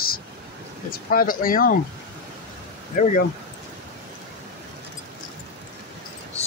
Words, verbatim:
It's privately owned. There we go.